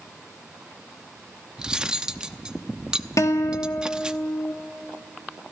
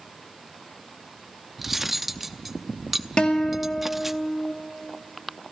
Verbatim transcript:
(no speech)